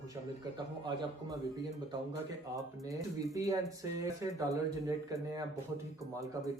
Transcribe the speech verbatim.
खुशामदीद करता हूँ। आज आपको मैं वीपीएन बताऊंगा कि आपने वीपीएन से कैसे डॉलर जनरेट करने हैं। बहुत ही कमाल का